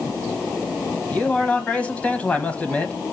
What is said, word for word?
You are not very substantial, I must admit.